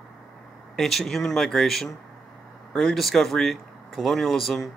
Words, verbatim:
Ancient human migration, early discovery, colonialism,